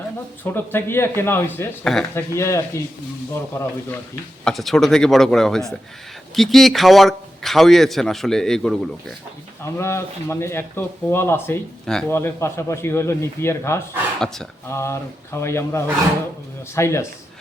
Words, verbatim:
ছোট থেকে কেনা হয়েছে, ছোট থেকে আর কি বড় করা হইলো আর কি। আচ্ছা, ছোট থেকে বড় করা হয়েছে। কি কি খাওয়ার খাওয়িয়েছেন আসলে এই গরুগুলোকে? আমরা মানে এক তো পোয়াল আছেই, পোয়ালের পাশাপাশি হলো নিপিয়ার ঘাস। আচ্ছা, আর খাওয়াই আমরা হলো সাইলাস।